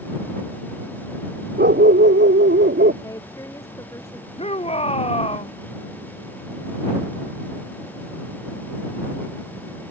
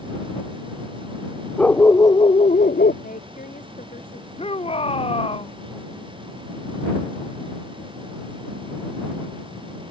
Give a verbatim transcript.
curious progressive. Hoo-ah!